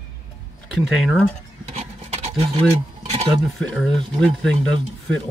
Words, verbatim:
container. This lid doesn't fit, or this lid thing doesn't fit